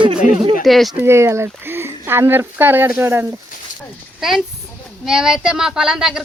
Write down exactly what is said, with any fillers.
Taste చేయాలంటే ఆ మిరపకాయ కూడా చూడండి ఫ్రెండ్స్. మేమైతే మా పొలం దగ్గర